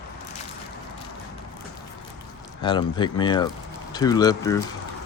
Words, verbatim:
Had them pick me up two lifters